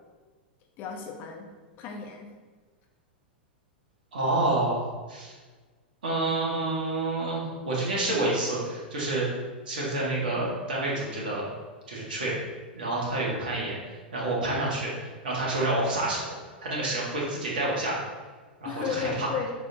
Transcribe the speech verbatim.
比较喜欢攀岩。哦，嗯，我之前试过一次，就是是在那个单位组织的，就是 trip，然后他有一个攀岩，然后我攀上去，然后他说让我撒绳，他那个绳会自己带我下来，然后我就害怕。对，